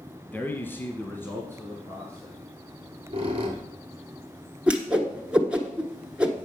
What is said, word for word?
There you see the results of the process.